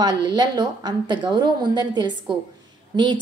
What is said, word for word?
వాళ్ళిళ్లల్లో అంత గౌరవం ఉందని తెలుసుకో. నీ